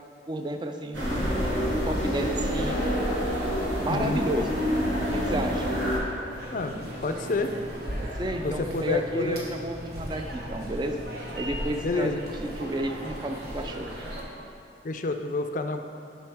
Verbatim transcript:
por dentro assim, confidente assim, maravilhoso. O que você acha? Ah, pode ser. Pode ser, então você puder aqui, eu já vou mandar aqui, então, beleza? Aí depois beleza. A gente vê aí e fala o que tu achou. Fechou, eu vou ficar na